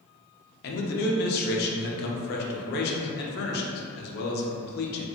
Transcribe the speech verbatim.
And with the new administration had come fresh decorations and furnishings, as well as a complete change